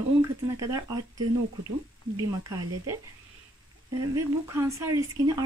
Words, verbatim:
on katına kadar arttığını okudum bir makalede. Ve bu kanser riskini